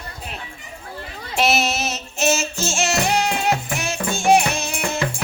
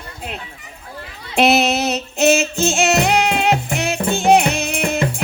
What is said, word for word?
เอกเอกอีเอก